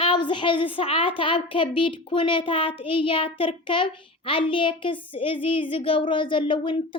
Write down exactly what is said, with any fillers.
ኣብዚ ሕዚ ሰዓት ኣብ ከቢድ ኩነታት እያ ትርከብ። ኣሌክስ እዚ ዝገብሮ ዘሎ እውን